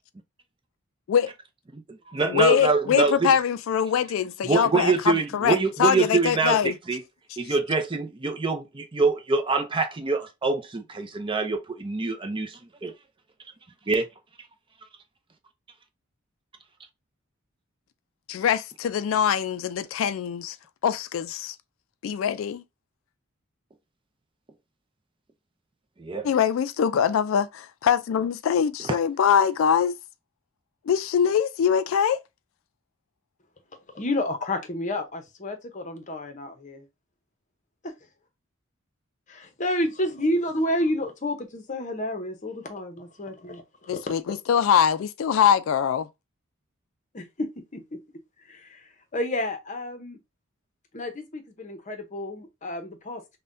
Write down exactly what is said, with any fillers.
We're, no, no, we're, no, we're no, preparing this, for a wedding, so y'all better come doing, correct. What, you, what you're doing now, Dixie, is you're dressing, you're, you're, you're, you're unpacking your old suitcase and now you're putting new a new suitcase. Yeah? Dress to the nines and the tens. Oscars. Be ready. Yeah. Anyway, we've still got another person on the stage. So bye, guys. Miss Shanice, you okay? You lot are cracking me up. I swear to God, I'm dying out here. No, it's just you lot, the way you lot talk, it's just so hilarious all the time. I swear to you. This week, we still high. We still high, girl. But yeah, um, no, this week has been incredible. Um, the past